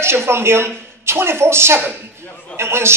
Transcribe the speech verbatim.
from him twenty-four seven. And when